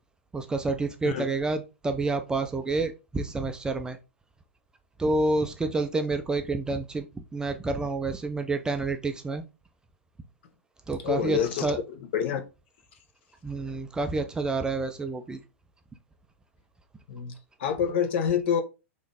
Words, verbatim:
उसका सर्टिफिकेट हम्म। लगेगा, तभी आप पास होगे इस सेमेस्टर में। तो उसके चलते मेरे को एक इंटर्नशिप मैं कर रहा हूँ, वैसे मैं डेटा एनालिटिक्स में, तो ओ काफ़ी ये तो अच्छा। बढ़िया है। हम्म, काफ़ी अच्छा जा रहा है वैसे वो भी। हम्म, आप अगर चाहें तो